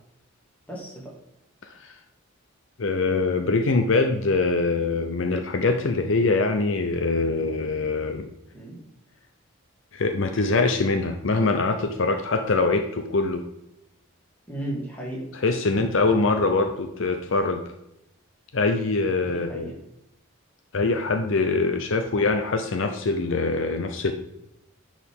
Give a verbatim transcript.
بس بقى. بريكنج باد من الحاجات اللي هي يعني آه، مم. ما تزهقش منها مهما قعدت اتفرجت حتى لو عدته كله. مم، دي حقيقة. تحس ان انت اول مرة برضو تتفرج. اي دي حقيقة. اي حد شافه يعني حس نفس ال- نفس